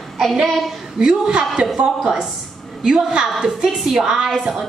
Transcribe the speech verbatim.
And then you have to focus. You have to fix your eyes on